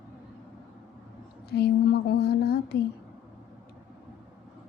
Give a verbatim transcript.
Ayaw nga makuha lahat eh.